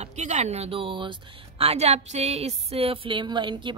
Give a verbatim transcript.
आपके गार्डनर दोस्त आज आपसे इस फ्लेम वाइन की